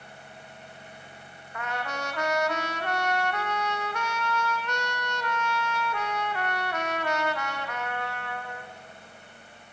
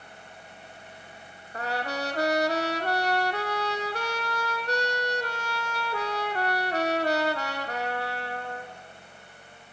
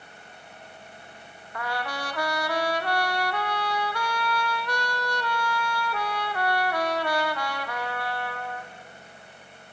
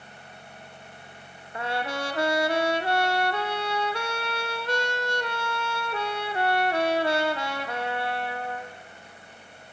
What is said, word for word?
(no speech)